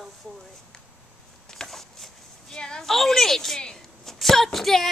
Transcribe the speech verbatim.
for it. Yeah, that's Own it! Touchdown!